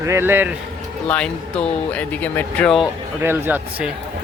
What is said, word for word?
রেলের লাইন তো এদিকে মেট্রো রেল যাচ্ছে।